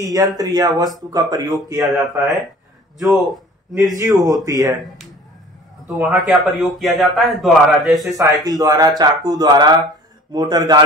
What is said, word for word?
यंत्र या वस्तु का प्रयोग किया जाता है जो निर्जीव होती है, तो वहां क्या प्रयोग किया जाता है? द्वारा, जैसे साइकिल द्वारा, चाकू द्वारा, मोटर गाड़ी